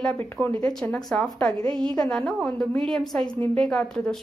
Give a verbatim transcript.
ಎಲ್ಲ ಬಿಟ್ಕೊಂಡಿದೆ, ಚೆನ್ನಾಗಿ ಸಾಫ್ಟ್ ಆಗಿದೆ. ಈಗ ನಾನು ಒಂದು ಮೀಡಿಯಂ ಸೈಜ್ ನಿಂಬೆ ಗಾತ್ರದಷ್ಟು